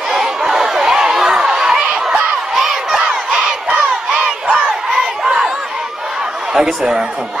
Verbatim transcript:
알겠어요, 앙컴.